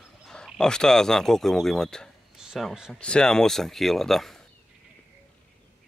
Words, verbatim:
A šta ja znam koliko je mogu imati? sedam osam kila, da.